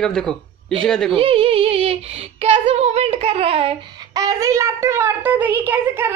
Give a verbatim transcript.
अब देखो इस जगह देखो, ये ये ये ये कैसे मूवमेंट कर रहा है, ऐसे ही लाते मारते, देखिए कैसे कर रहा है।